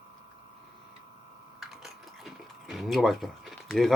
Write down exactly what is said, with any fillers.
음, 이거 맛있다. 얘가